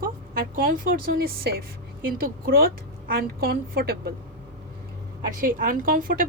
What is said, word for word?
R comfort zone is safe, কিন্তু growth uncomfortable. আর সেই uncomfortable